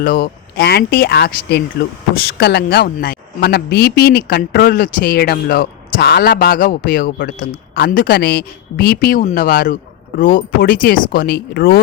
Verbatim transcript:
లో యాంటీ ఆక్సిడెంట్లు పుష్కలంగా ఉన్నాయి. మన బీపీని కంట్రోల్ చేయడంలో చాలా బాగా ఉపయోగపడుతుంది. అందుకనే బీపీ ఉన్నవారు రో పొడి చేసుకొని రో